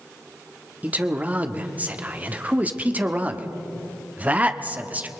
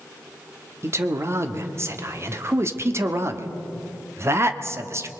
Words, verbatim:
Peter Rugg, said I, and who is Peter Rugg? That, said the stranger,